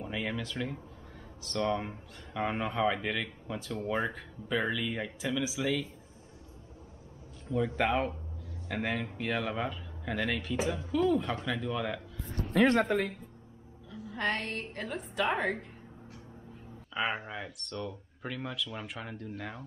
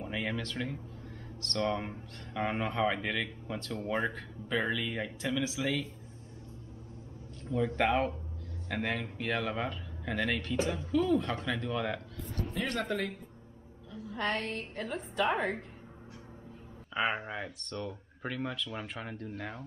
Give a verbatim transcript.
one A M yesterday. So um, I don't know how I did it. Went to work barely like ten minutes late. Worked out, and then yeah, lavar, and then ate pizza. Whew, how can I do all that? And here's Natalie. Hi, it looks dark. All right, so pretty much what I'm trying to do now